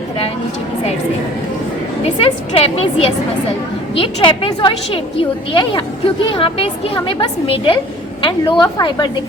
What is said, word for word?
नीचे की साइड से। दिस इज ट्रेपेजियस मसल, ये ट्रेपेजॉइड शेप की होती है क्योंकि यहाँ पे इसकी हमें बस मिडिल एंड लोअर फाइबर दिख